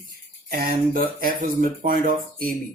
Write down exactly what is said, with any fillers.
and uh, F is midpoint of A B.